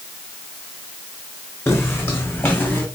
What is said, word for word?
(no speech)